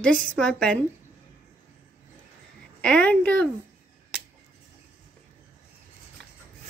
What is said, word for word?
This is my pen, and uh,